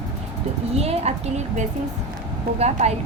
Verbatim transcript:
तो ये आपके लिए बेसिस होगा फाइल